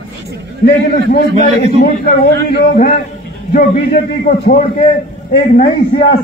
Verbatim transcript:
लेकिन इस मुल्क में इस मुल्क में वो भी लोग हैं जो बीजेपी को छोड़ के एक नई सियासत